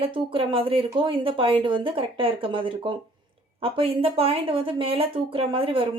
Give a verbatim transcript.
தூக்குற மாதிரி இருக்கும், இந்த பாயிண்ட் வந்து கரெக்டாக இருக்க மாதிரி இருக்கும். அப்போ இந்த பாயிண்ட் வந்து மேலே தூக்குற மாதிரி வரும்